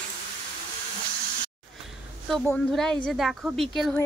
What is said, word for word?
তো বন্ধুরা এই যে দেখো বিকেল হয়ে